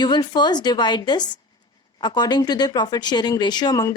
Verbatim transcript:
You will first divide this according to the profit sharing ratio among the